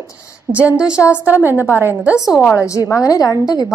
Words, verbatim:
ജന്തുശാസ്ത്രം എന്ന് പറയുന്നത് സുവോളജിയും. അങ്ങനെ രണ്ട് വിഭാഗം